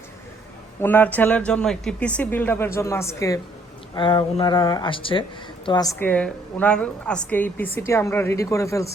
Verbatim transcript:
ওনার ছেলের জন্য একটি পিসি বিল্ড আপের জন্য আজকে ওনারা আসছে। তো আজকে ওনার আজকে এই পিসিটি আমরা রেডি করে ফেলছি।